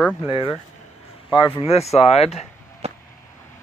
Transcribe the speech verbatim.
later. All right, from this side.